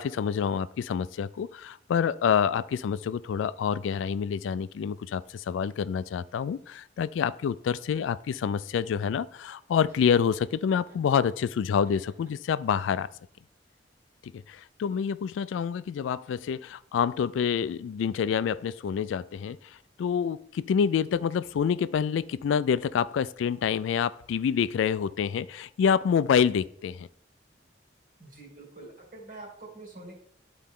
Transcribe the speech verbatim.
काफ़ी समझ रहा हूँ आपकी समस्या को, पर अ, आपकी समस्या को थोड़ा और गहराई में ले जाने के लिए मैं कुछ आपसे सवाल करना चाहता हूँ, ताकि आपके उत्तर से आपकी समस्या जो है ना और क्लियर हो सके, तो मैं आपको बहुत अच्छे सुझाव दे सकूँ, जिससे आप बाहर आ सकें। ठीक है। तो मैं ये पूछना चाहूँगा कि जब आप वैसे आम तौर पे दिनचर्या में अपने सोने जाते हैं, तो कितनी देर तक मतलब सोने के पहले कितना देर तक आपका स्क्रीन टाइम है? आप टीवी देख रहे होते हैं या आप मोबाइल देखते हैं? जी, बिल्कुल। अगर मैं आपको अपने सोने